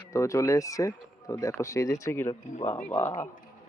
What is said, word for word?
তো চলে এসছে, তো দেখো সেজেছে কিরকম, বাবা